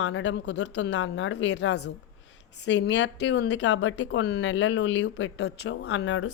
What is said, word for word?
మానడం కుదురుతుందా అన్నాడు వీర్రాజు. సీనియారిటీ ఉంది కాబట్టి కొన్ని నెలలు లీవ్ పెట్టొచ్చు అన్నాడు